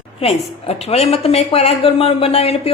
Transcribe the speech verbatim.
friends, અઠવાડિયામાં તમે એકવાર આ ગોળ મારું બનાવીને પીવો